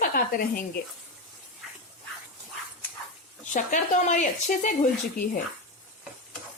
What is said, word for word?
पकाते रहेंगे। शक्कर तो हमारी अच्छे से घुल चुकी है।